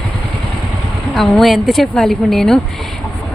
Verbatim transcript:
అమ్మో ఎంత చెప్పాలి ఇప్పుడు నేను.